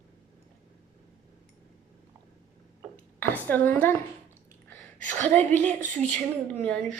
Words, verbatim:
Hastalığından şu kadar bile su içemiyordum yani.